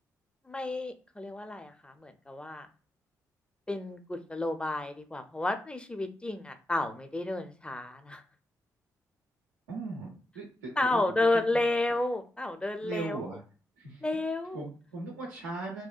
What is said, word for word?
ไม่ เขาเรียกว่าไรอะคะ เหมือนกับว่า เป็นกุศโลบายดีกว่า เพราะว่าในชีวิตจริงอะเต่าไม่ได้เดินช้านะ อ้อ คือ แต่ แตแต่่าว่าผมเดินเร็ว เต่าเดินเรร็็ว วเหรอ? เร็ว ผม ผมนึกว่าช้านะ